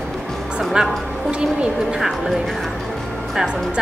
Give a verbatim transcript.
สำหรับผู้ที่ไม่มีพื้นฐานเลยนะคะแต่สนใจ